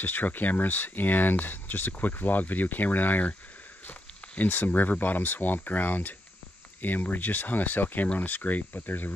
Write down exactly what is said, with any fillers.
just trail cameras, and just a quick vlog video. Cameron and I are in some river bottom swamp ground, and we just hung a cell camera on a scrape, but there's a